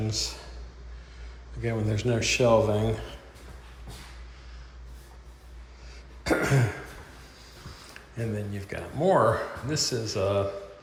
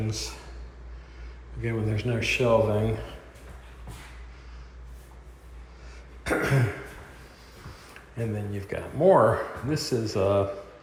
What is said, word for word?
Again, when there's no shelving. And then you've got more. This is a